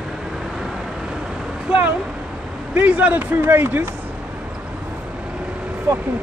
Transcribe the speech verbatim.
Clown, these are the two rages. Fucking